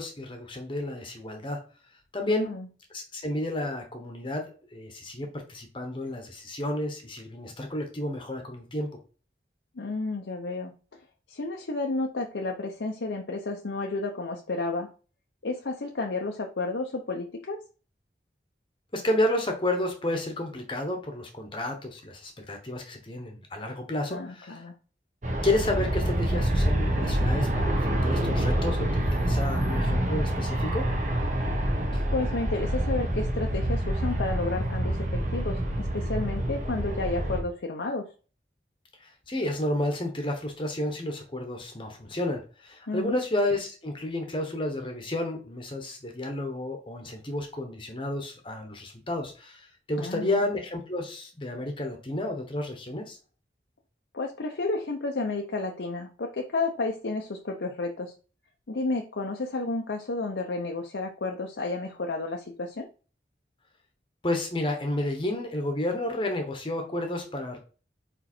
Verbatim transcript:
y reducción de la desigualdad. También Mm, se mide la comunidad, eh, si sigue participando en las decisiones y si el bienestar colectivo mejora con el tiempo. mm, ya veo. Si una ciudad nota que la presencia de empresas no ayuda como esperaba, ¿es fácil cambiar los acuerdos o políticas? Pues cambiar los acuerdos puede ser complicado por los contratos y las expectativas que se tienen a largo plazo. Ah, claro. ¿Quieres saber qué estrategias usan las ciudades para enfrentar estos retos o te interesa un ejemplo específico? Pues me interesa saber qué estrategias usan para lograr cambios efectivos, especialmente cuando ya hay acuerdos firmados. Sí, es normal sentir la frustración si los acuerdos no funcionan. Mm, Algunas ciudades incluyen cláusulas de revisión, mesas de diálogo o incentivos condicionados a los resultados. ¿Te ah, gustarían ejemplos de América Latina o de otras regiones? pues prefiero ejemplos de América Latina, porque cada país tiene sus propios retos. Dime, ¿conoces algún caso donde renegociar acuerdos haya mejorado la situación? Pues mira, en Medellín el gobierno renegoció acuerdos para